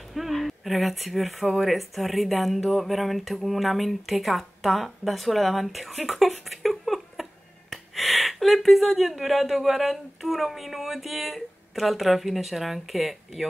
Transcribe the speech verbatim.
Mm. Ragazzi, per favore, sto ridendo veramente come una mentecatta da sola davanti a un computer. L'episodio è durato quarantuno minuti. Tra l'altro alla fine c'era anche io